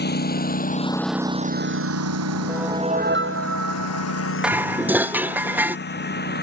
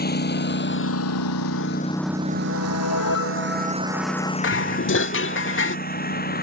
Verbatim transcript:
(no speech)